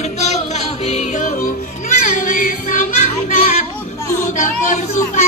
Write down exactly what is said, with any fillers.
Nueve Samantha, puta por su